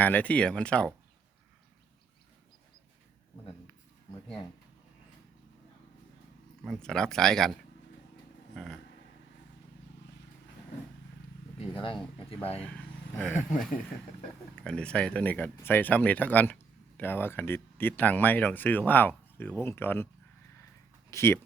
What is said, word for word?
หานาทีมันเศร้ามันมือแห้งมันสลับสายกันพี่กำลังอธิบายกันดิใส่ตัวนี้กันใส่ซ้ำนี่ทักกันแต่ว่าขันดิติดตั้งไม่ต้องซื้อว้าวซื้อวงจรขีบ